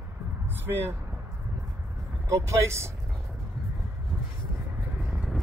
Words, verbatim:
Spin. Go place.